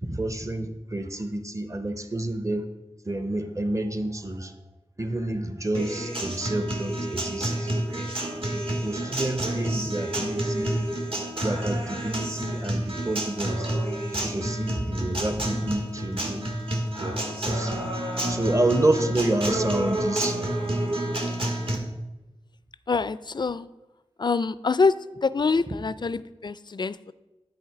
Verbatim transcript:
fostering creativity and exposing them to em- emerging tools, even if the jobs themselves don't exist. So students gain their ability, their adaptability, and the confidence to succeed in a rapidly changing workforce. So I would love to know your answer on this. All right, so um, also technology can actually prepare students for